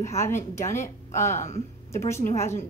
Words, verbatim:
haven't done it, um, the person who hasn't